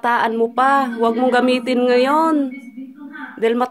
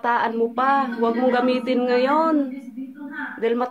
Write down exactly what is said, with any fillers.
Taan mo pa, huwag mong gamitin ngayon. Dahil